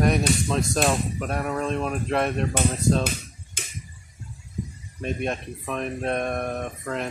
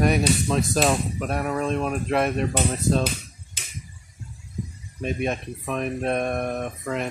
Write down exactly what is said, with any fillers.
saying it's myself, but I don't really want to drive there by myself. Maybe I can find a friend.